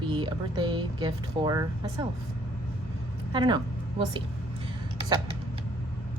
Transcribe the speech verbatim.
be a birthday gift for myself. I don't know. We'll see. So